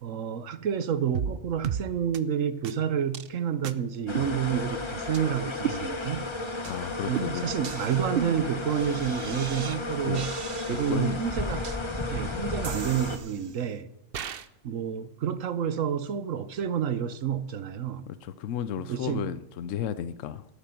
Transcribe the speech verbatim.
어, 학교에서도 거꾸로 학생들이 교사를 폭행한다든지 이런 부분들이 발생이라고 할 수 있습니까? 아, 그렇군요. 사실 말도 안 되는 교권이 지금 무너진 상태로 대부분 통제가, 네, 통제가 안 되는 부분인데, 뭐 그렇다고 해서 수업을 없애거나 이럴 수는 없잖아요. 그렇죠. 근본적으로 그렇지. 수업은 존재해야 되니까.